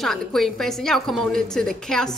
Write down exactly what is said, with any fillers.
Shanta Queen Fancy. Y'all come on into the castle.